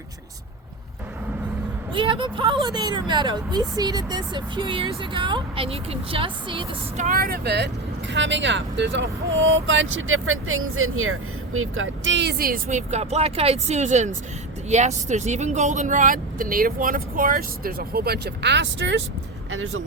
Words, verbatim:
trees. We have a pollinator meadow. We seeded this a few years ago, and you can just see the start of it coming up. There's a whole bunch of different things in here. We've got daisies, we've got black-eyed Susans. Yes, there's even goldenrod, the native one, of course. There's a whole bunch of asters, and there's a